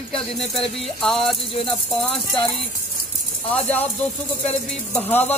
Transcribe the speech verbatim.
का दिन है। पहले भी आज जो है ना पाँच तारीख, आज आप दोस्तों को पहले भी बहावा